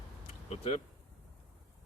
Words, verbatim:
Ote